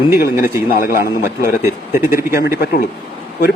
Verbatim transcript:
നിങ്ങൾ ഇങ്ങനെ ചെയ്യുന്ന ആളുകളാണെന്ന് മറ്റുള്ളവരെ തെറ്റിദ്ധരിപ്പിക്കാൻ വേണ്ടി പറ്റുള്ളൂ. ഒരു